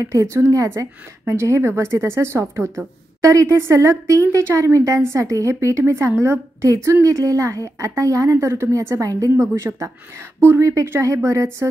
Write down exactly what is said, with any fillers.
ठेचून घ्यायचं आहे म्हणजे हे व्यवस्थित असं सॉफ्ट होतं. तर इथे सलग तीन ते चार मिनिटांसाठी हे पीठ मी चांगलं ठेचून घेतलेलं आहे. आता यानंतर तुम्ही याचं बाइंडिंग बघू शकता. पूर्वीपेक्षा हे बरंचसं